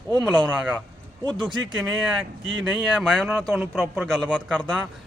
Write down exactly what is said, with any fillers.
ਉਹ ਮਿਲਾਉਣਾਗਾ। ਉਹ ਦੁਖੀ ਕਿਵੇਂ ਹੈ ਕੀ ਨਹੀਂ ਹੈ, ਮੈਂ ਉਹਨਾਂ ਨਾਲ ਤੁਹਾਨੂੰ ਪ੍ਰੋਪਰ ਗੱਲਬਾਤ ਕਰਦਾ।